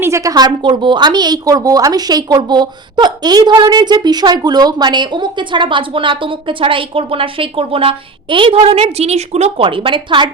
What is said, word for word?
নিজেকে হার্ম করব, আমি এই করব, আমি সেই করব। তো এই ধরনের যে বিষয়গুলো, মানে অমুককে ছাড়া বাঁচবো না, তমুককে ছাড়া এই করব না, সেই করব না, এই ধরনের জিনিসগুলো করে, মানে থার্ড